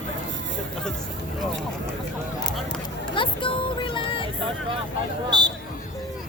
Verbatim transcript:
Let's go, relax.